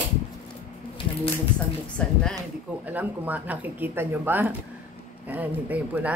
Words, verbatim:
Namumuksan-buksan na. Hindi ko alam kung nakikita nyo ba. Yan, hintayin po natin.